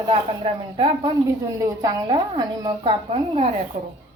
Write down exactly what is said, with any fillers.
दहा पंधरा मिनटं आपण भिजून देऊ चांगलं आणि मग आपण घाऱ्या करू.